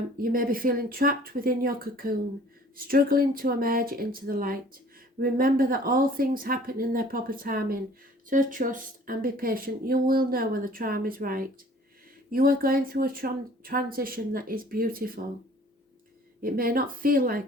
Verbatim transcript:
You may be feeling trapped within your cocoon, struggling to emerge into the light. Remember that all things happen in their proper timing, so trust and be patient. You will know when the time is right. You are going through a tran- transition that is beautiful. It may not feel like